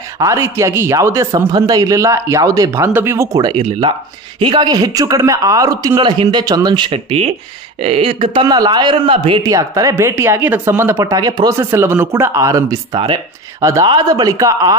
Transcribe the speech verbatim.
ಆ ರೀತಿಯಾಗಿ ಯಾವುದೇ ಸಂಬಂಧ ಇರಲಿಲ್ಲ, ಯಾವುದೇ ಬಾಂಧವ್ಯವೂ ಕೂಡ ಇರಲಿಲ್ಲ. ಹೀಗಾಗಿ ಹೆಚ್ಚು ಕಡಿಮೆ ಆರು ತಿಂಗಳ ಹಿಂದೆ ಚಂದನ್ ಶೆಟ್ಟಿ ತನ್ನ ಲಾಯರನ್ನ ಭೇಟಿ ಆಗ್ತಾರೆ. ಭೇಟಿಯಾಗಿ ಇದಕ್ಕೆ ಸಂಬಂಧಪಟ್ಟ ಹಾಗೆ ಪ್ರೋಸೆಸ್ ಎಲ್ಲವನ್ನು ಕೂಡ ಆರಂಭಿಸ್ತಾರೆ. ಅದಾದ ಬಳಿಕ